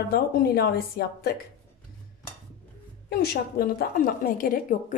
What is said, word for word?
da un ilavesi yaptık. Yumuşaklığını da anlatmaya gerek yok.